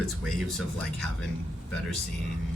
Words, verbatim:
It's waves of like having better seeing